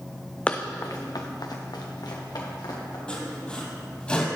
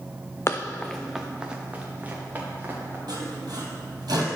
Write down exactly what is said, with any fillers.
(no speech)